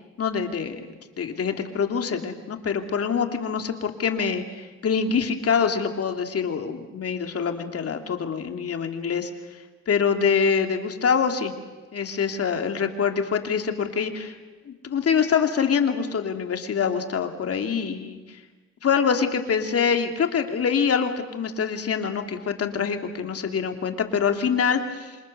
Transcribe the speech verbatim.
¿no? de, de, de, de gente que produce, de, ¿no? Pero por algún motivo, no sé por qué me he gringificado, si lo puedo decir, o me he ido solamente a la, todo lo en idioma en inglés, pero de, de Gustavo sí, es esa, el recuerdo, y fue triste porque, como te digo, estaba saliendo justo de universidad o estaba por ahí, y fue algo así que pensé, y creo que leí algo que tú me estás diciendo, ¿no? Que fue tan trágico que no se dieron cuenta, pero al final